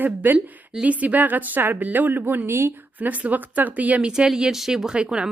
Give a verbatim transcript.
هبل لصباغه الشعر باللون البني، في نفس الوقت تغطيه مثاليه للشيب واخا يكون